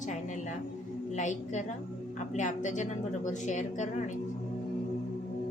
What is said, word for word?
चॅनलला लाईक करा, आपल्या आप्तजनांबरोबर शेअर करा आणि